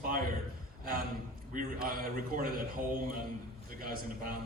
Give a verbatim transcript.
expired. Um, we uh, recorded at home, and the guys in the band